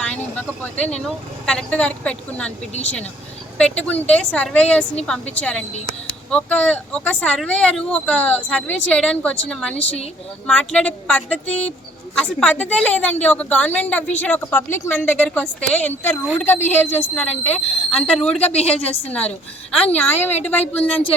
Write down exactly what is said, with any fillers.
ఆయన ఇవ్వకపోతే నేను కలెక్టర్ గారికి పెట్టుకున్నాను పిటిషన్. పెట్టుకుంటే సర్వేయర్స్ని పంపించారండి. ఒక ఒక సర్వేయరు ఒక సర్వే చేయడానికి వచ్చిన మనిషి మాట్లాడే పద్ధతి అసలు పద్ధతే లేదండి. ఒక గవర్నమెంట్ అఫీషియల్ ఒక పబ్లిక్ మన దగ్గరికి వస్తే ఎంత రూడ్గా బిహేవ్ చేస్తున్నారంటే అంత రూడ్గా బిహేవ్ చేస్తున్నారు. న్యాయం ఎటువైపు ఉందని